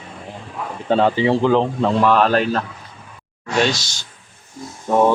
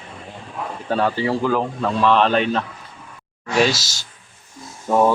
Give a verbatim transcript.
Sabitan natin yung gulong nang ma-align na. Guys. So